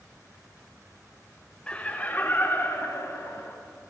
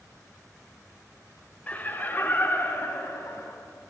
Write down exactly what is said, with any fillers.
(no speech)